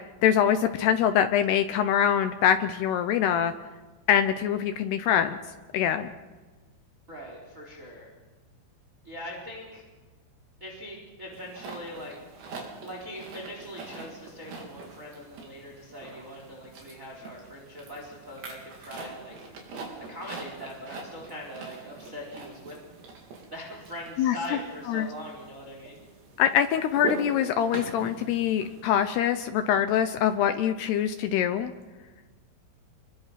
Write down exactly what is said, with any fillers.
there's always the potential that they may come around back into your arena and the two of you can be friends again. Right, for sure. Yeah, I think if he eventually, like, like he initially chose to stay with one friend and then later decided he wanted to, like, rehash our friendship, I suppose I could try to, like, accommodate that, but I'm still kind of, like, upset he was with that friend's yes, side for so long, you know what I mean? I, I think a part of you is always going to be cautious regardless of what you choose to do.